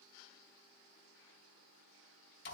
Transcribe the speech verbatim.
(no speech)